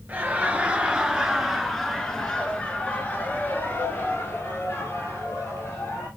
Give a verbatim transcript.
(no speech)